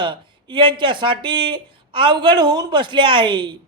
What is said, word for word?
यांच्यासाठी अवघड होऊन बसले आहे.